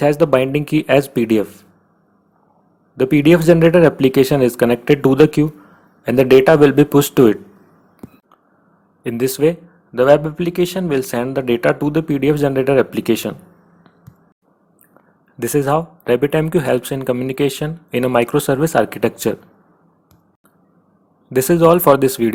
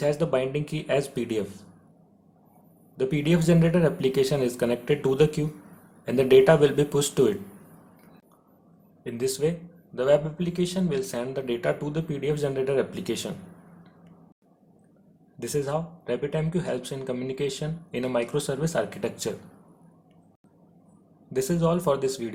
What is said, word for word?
has the binding key as P D F. The P D F generator application is connected to the queue and the data will be pushed to it. In this way, the web application will send the data to the P D F generator application. This is how RabbitMQ helps in communication in a microservice architecture. This is all for this video.